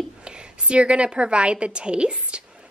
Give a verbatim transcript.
So you're gonna provide the taste.